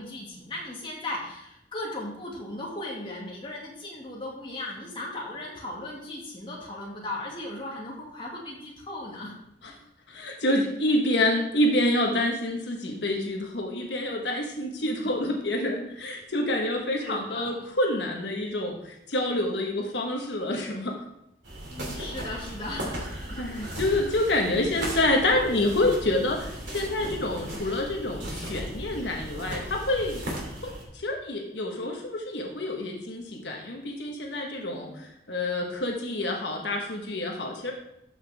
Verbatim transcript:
聚集。那你现在各种不同的会员，每个人的进度都不一样，你想找个人讨论剧情都讨论不到，而且有时候还能还会被剧透呢。就一边一边要担心自己被剧透，一边又担心剧透了别人，就感觉非常的困难的一种交流的一个方式了，是吗？是的，是的。就就感觉现在，但是你会觉得现在这种除了这种悬念感以外，它会，其实也有时候是不是也会有一些惊喜感？因为毕竟现在这种呃科技也好，大数据也好，其实